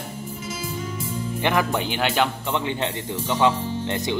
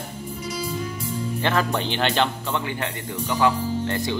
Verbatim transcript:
S H bảy nghìn hai trăm các bác liên hệ điện tử Cao Phong để sở